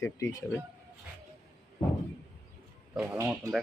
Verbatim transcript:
তেত্রিশ হবে, তো ভালো মতন দেখ।